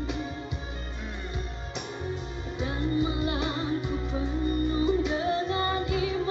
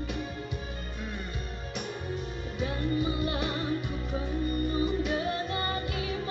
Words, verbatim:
Dan malamku penuh dengan